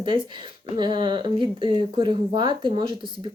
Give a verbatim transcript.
десь від коригувати, можете собі